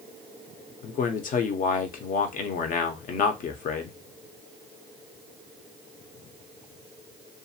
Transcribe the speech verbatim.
I'm going to tell you why I can walk anywhere now and not be afraid.